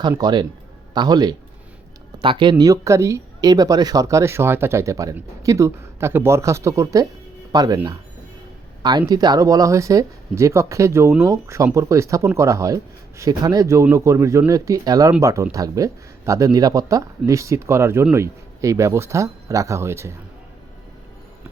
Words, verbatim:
প্রত্যাখ্যান করেন তাহলে তাকে নিয়োগকারী এই ব্যাপারে সরকারের সহায়তা চাইতে পারেন, কিন্তু তাকে বরখাস্ত করতে পারবেন না। আইনটিতে আরও বলা হয়েছে, যে কক্ষে যৌন সম্পর্ক স্থাপন করা হয় সেখানে যৌনকর্মীর জন্য একটি অ্যালার্ম বাটন থাকবে। তাদের নিরাপত্তা নিশ্চিত করার জন্যই এই ব্যবস্থা রাখা হয়েছে।